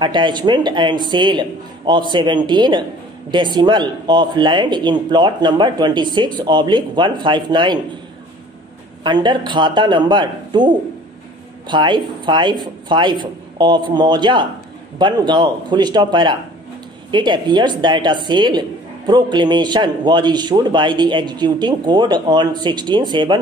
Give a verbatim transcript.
attachment and sale of seventeen decimal of land in plot number twenty-six oblique one fifty-nine under khata number two five five five of Mauja Bangaon full stop para. It appears that a sale proclamation was issued by the executing court on sixteen seven